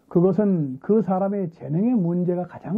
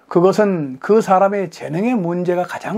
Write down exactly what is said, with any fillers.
그것은 그 사람의 재능의 문제가 가장